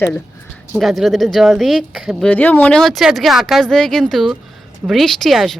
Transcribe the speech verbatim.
চলো গাছগুলোতে জল দিক, যদিও মনে হচ্ছে আজকে আকাশ থেকে কিন্তু বৃষ্টি আসবে।